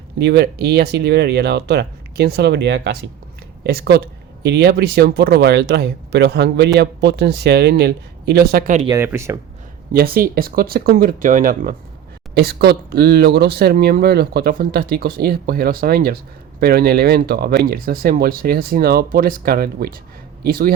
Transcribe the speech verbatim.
liber- y así liberaría a la doctora, quien salvaría a Cassie. Scott iría a prisión por robar el traje, pero Hank vería potencial en él y lo sacaría de prisión. Y así, Scott se convirtió en Ant-Man. Scott logró ser miembro de los Cuatro Fantásticos y después de los Avengers, pero en el evento Avengers Assemble sería asesinado por Scarlet Witch y su hija